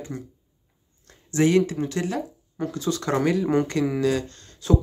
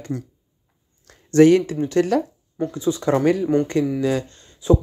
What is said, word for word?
زي انت بنوتيلا، ممكن صوص كراميل، ممكن سكر